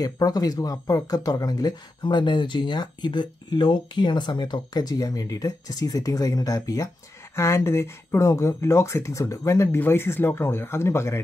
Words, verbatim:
എപ്പോഴൊക്കെ ഫേസ്ബുക്ക് അപ്പോഴൊക്കെ തുറക്കണമെങ്കിൽ നമ്മൾ എന്താണെന്ന് വെച്ച് കഴിഞ്ഞാൽ ഇത് ലോക്ക് ചെയ്യണ സമയത്തൊക്കെ ചെയ്യാൻ വേണ്ടിയിട്ട് ജസ്റ്റ് ഈ സെറ്റിങ്സ് ഇങ്ങനെ ടാപ്പ് ചെയ്യുക. ആൻഡ് ഇത് ഇപ്പോൾ നമുക്ക് ലോക്ക് സെറ്റിങ്സ് ഉണ്ട്. When the device is locked ആണ് കൊടുക്കുക. അതിന് പകരമായിട്ട്